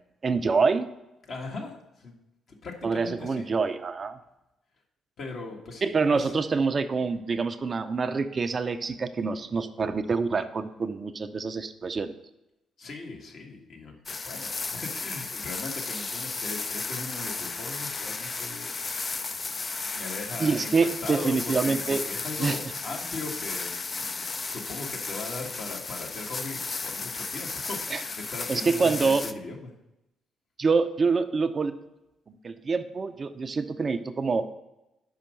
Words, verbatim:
Enjoy? Ajá. Podría ser como enjoy, ajá. Pero, pues, sí, pero nosotros tenemos ahí como, digamos, una, una riqueza léxica que nos, nos permite jugar con, con muchas de esas expresiones. Sí, sí, y bueno, realmente que mencionas que este es uno de tus hobbies, realmente me deja y es que definitivamente es algo amplio que supongo que te va a dar para, para hacer hobby por mucho tiempo. Es que cuando yo, yo lo, lo, con el tiempo, yo, yo siento que necesito como